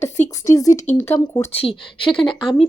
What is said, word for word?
একটা six digit income করছি, সেখানে আমি